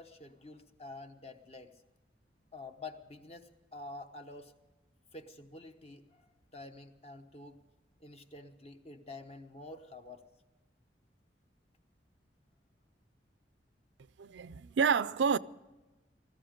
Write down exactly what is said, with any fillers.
schedules and deadlines. Uh, but business uh, allows flexibility, timing, and to instantly it demand more hours. Yeah, of course.